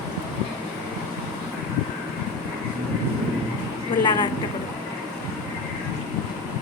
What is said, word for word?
লাগা একটা করে